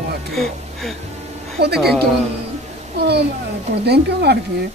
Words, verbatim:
ここで結局この伝票があるきね